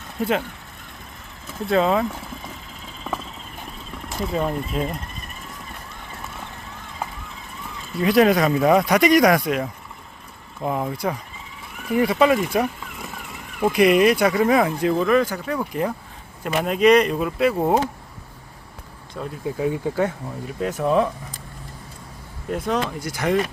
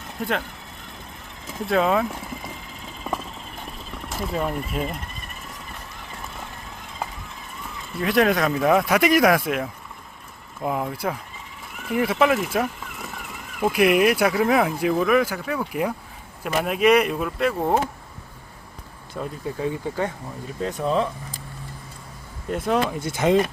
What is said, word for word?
회전, 회전, 회전, 이렇게. 이 회전해서 갑니다. 다 땡기지도 않았어요. 와, 그쵸? 땡기면 더 빨라지겠죠? 오케이. 자, 그러면 이제 요거를 잠깐 빼볼게요. 자, 만약에 요거를 빼고, 자, 어디를 뺄까요? 여기를 뺄까요? 어, 여기를 빼서, 빼서, 이제 잘